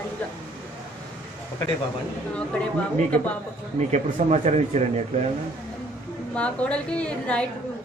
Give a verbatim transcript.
ఒకటే బాబా ఒకటే బాబు మీకు ఎప్పుడు సమాచారం ఇచ్చారండి? ఎట్లా మా కోడలికి నైట్